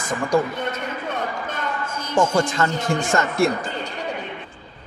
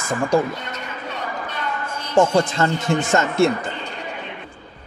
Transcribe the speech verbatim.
什么都有，包括餐厅、商店等。